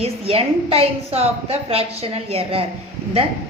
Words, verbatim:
is n times of the fractional error. இந்த